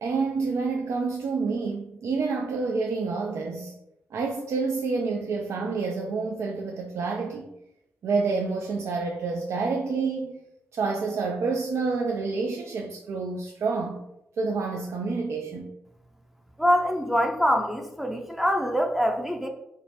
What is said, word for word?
And when it comes to me, even after hearing all this, I still see a nuclear family as a home filled with a clarity, where the emotions are addressed directly, choices are personal, and the relationships grow strong through the honest communication. Well, in joint families, traditions are lived every day.